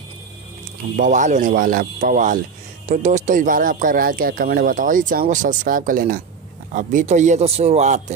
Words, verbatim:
बवाल होने वाला है, बवाल। तो दोस्तों इस बारे में आपका राय क्या है कमेंट में बताओ। इस चैनल को सब्सक्राइब कर लेना। अभी तो ये तो शुरुआत है।